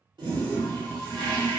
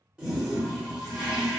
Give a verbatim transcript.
(no speech)